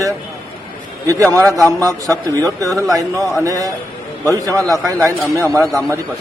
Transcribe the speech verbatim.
જેથી અમારા ગામમાં સખ્ત વિરોધ કર્યો છે લાઇનનો અને ભવિષ્યમાં લખાઈ લાઇન અમે અમારા ગામમાંથી